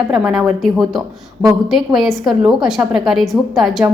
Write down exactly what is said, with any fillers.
प्रमाणावरती होतो. बहुतेक वयस्कर लोक अशा प्रकारे झोपतात ज्या